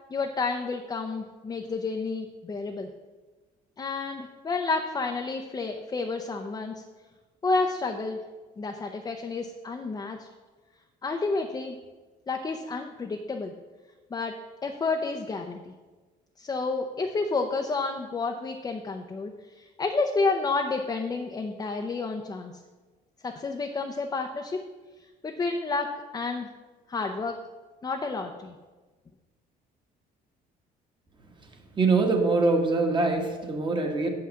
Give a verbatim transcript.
your time will come, make the journey bearable. And when luck finally fla- favors someone who has struggled, the satisfaction is unmatched. Ultimately, luck is unpredictable, but effort is guaranteed. So, if we focus on what we can control, at least we are not depending entirely on chance. Success becomes a partnership between luck and hard work, not a lottery. You know, the more I observe life, the more I realize